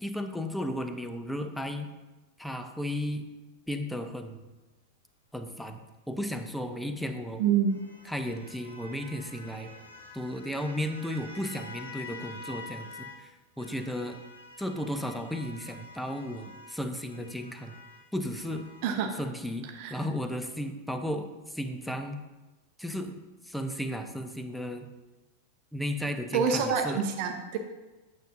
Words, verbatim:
一份工作，如果你没有热爱，它会变得很很烦。我不想说每一天我嗯开眼睛，我每一天醒来都得要面对我不想面对的工作，这样子，我觉得这多多少少会影响到我身心的健康，不只是身体，然后我的心，包括心脏，就是身心啦，身心的内在的健都会受到影康也是。响，对。